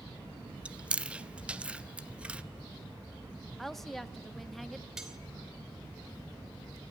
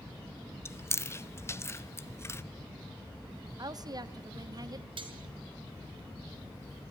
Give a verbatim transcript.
I'll see you after the wind, Haggard.